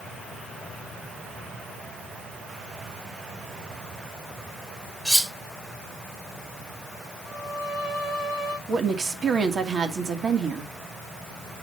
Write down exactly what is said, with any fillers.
What an experience I've had since I've been here.